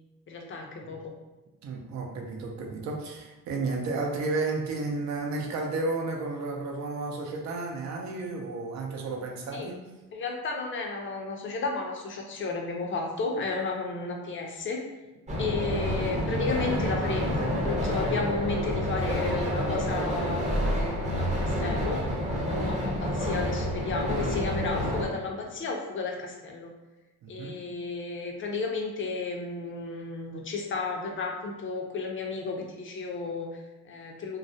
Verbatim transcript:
in realtà anche poco. Mm, ho capito, ho capito. E niente, altri eventi in- nel calderone con la, con la tua nuova società ne hai o anche solo Sì, pensati? in realtà non è una, una società, ma un'associazione abbiamo fatto, è una, una A T S e praticamente la faremo. Insomma, abbiamo in mente di fare una cosa al castello, non l'abbazia, adesso vediamo che si chiamerà Fuga dall'abbazia o Fuga dal castello. Mhm. E praticamente mh, ci sta, verrà appunto quel mio amico che ti dicevo, eh, che lui